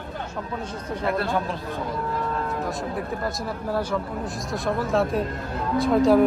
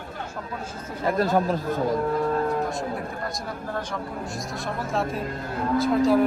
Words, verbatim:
সম্পূর্ণ সুস্থ সবল, সম্পূর্ণ সুস্থ সবল। দর্শক দেখতে পাচ্ছেন আপনারা সম্পূর্ণ সুস্থ সবল, দাঁতে ছয়টা